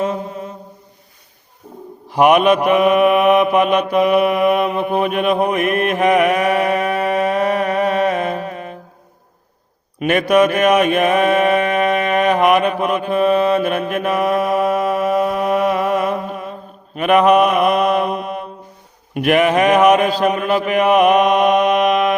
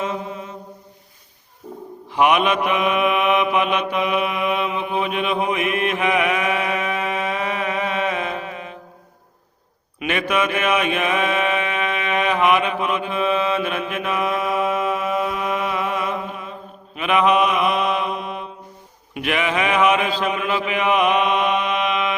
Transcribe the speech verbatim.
ਹਾਲਤ ਪਲਤ ਮੁਖੋਜਲ ਹੋਈ ਹੈ, ਨਿਤ ਧਿਆਈਐ ਹਰਿ ਪੁਰਖ ਨਿਰੰਜਨਾ। ਰਹਾਉ ਜੈ ਹਰਿ ਸਿਮਰਨ ਪਿਆ